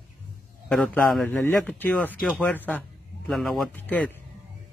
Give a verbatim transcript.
Pero tla el día que chivas que fuerza, tla la guatiquet.